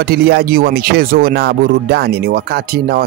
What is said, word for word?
Fuatiliaji wa michezo na burudani, ni wakati na